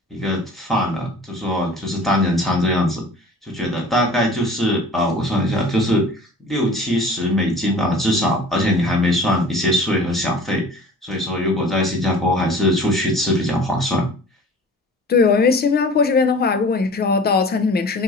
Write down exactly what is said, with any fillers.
一个饭了，就说就是单人餐这样子，就觉得大概就是呃，我算一下，就是六七十美金吧，至少，而且你还没算一些税和小费，所以说如果在新加坡还是出去吃比较划算。对哦，因为新加坡这边的话，如果你是要到餐厅里面吃那